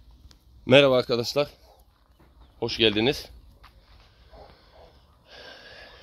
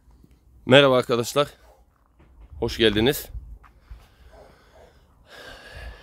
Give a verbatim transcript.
Merhaba arkadaşlar. Hoş geldiniz.